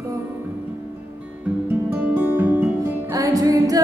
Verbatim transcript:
I dreamed of